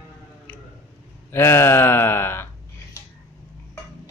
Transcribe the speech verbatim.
Ya.